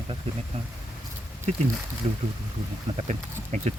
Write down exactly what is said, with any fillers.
ก็คือไม่ต้องที่จริงดูดูดูดูมันจะเป็นเป็น